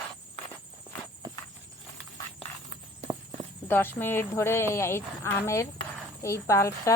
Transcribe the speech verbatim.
দশ মিনিট ধরে এই আমের এই পাল্পটা